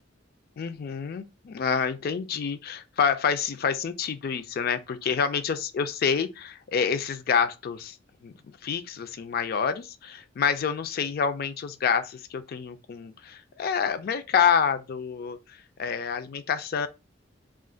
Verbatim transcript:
Uhum. Ah, entendi. Fa faz se faz sentido isso, né, porque realmente eu s eu sei, eh, esses gastos fixos, assim, maiores, mas eu não sei realmente os gastos que eu tenho com, eh, mercado, eh, alimentação.